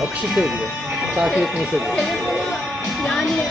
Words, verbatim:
Akışı söylüyor. Takip etmeyi söylüyor. Yani